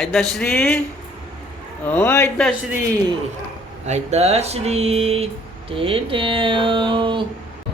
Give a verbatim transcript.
আদ্যাশ্রী, ও আদ্যাশ্রী, আদ্যাশ্রী, টে